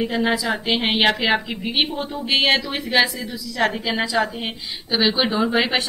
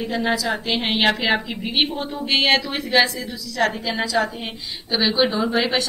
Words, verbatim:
करना चाहते हैं या फिर आपकी बीवी फौत हो गई है तो इस घर से दूसरी शादी करना चाहते हैं तो बिल्कुल डोंट वरी,